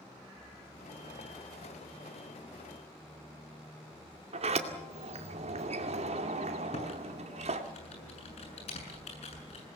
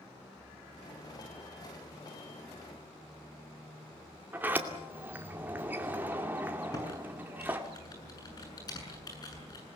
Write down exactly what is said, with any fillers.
(no speech)